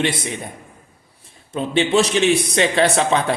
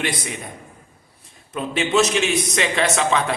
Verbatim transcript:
endurecer, né? Pronto, depois que ele secar essa parte